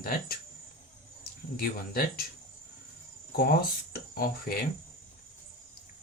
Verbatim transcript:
that given that cost of a